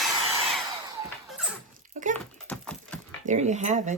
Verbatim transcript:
Okay, there you have it.